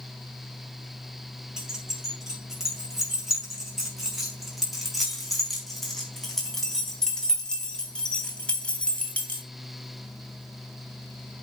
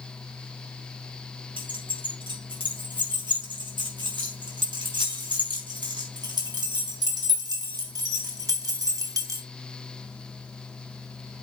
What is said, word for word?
(no speech)